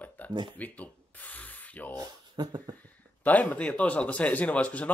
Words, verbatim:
että niin. Vittu, pff, joo. Tai en mä tiedä, toisaalta se, siinä vaiheessa kun se